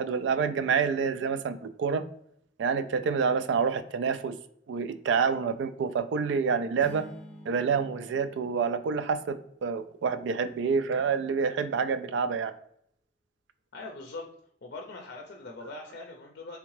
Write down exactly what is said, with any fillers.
الالعاب الجماعيه اللي هي زي مثلا الكوره، يعني بتعتمد على مثلا على روح التنافس والتعاون ما بينكم، فكل يعني اللعبه بيبقى لها مميزات، وعلى كل حسب واحد بيحب ايه، فاللي بيحب حاجه بيلعبها يعني. ايوه بالظبط. وبرضه من الحاجات اللي بضيع فيها اليومين دول